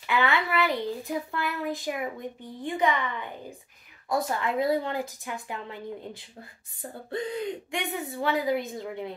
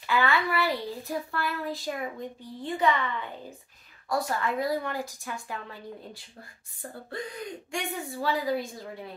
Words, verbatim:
And I'm ready to finally share it with you guys. Also, I really wanted to test out my new intro, so this is one of the reasons we're doing it.